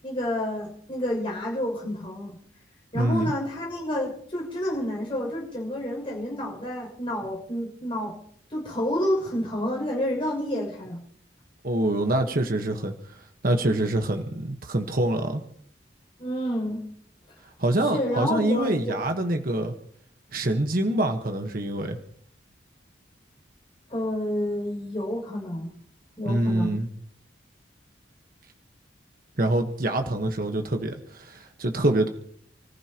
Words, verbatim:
那个那个牙就很疼。然后嗯呢，他那个就真的很难受，就整个人感觉脑袋脑嗯脑就头都很疼，就感觉人要裂开了。哦，那确实是很，那确实是很很痛了啊。嗯，好像是。然后好像因为牙我我的那个神经吧，可能是因为，呃有可能，有可能。嗯，然后牙疼的时候就特别就特别痛，